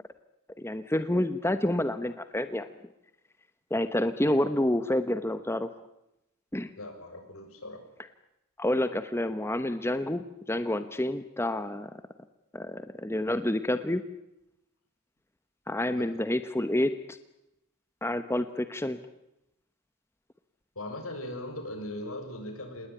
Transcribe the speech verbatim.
يعني في الرموز بتاعتي هم اللي عاملينها، فاهم يعني. يعني تارانتينو برضه فاجر لو تعرف. لا ما اعرفوش بصراحة. اقول لك افلام، وعامل جانجو جانجو انشين بتاع آه، ليوناردو دي كابريو. عامل ذا هيتفول ايت. عامل بالب فيكشن. وعامة ليوناردو ليوناردو دي كابريو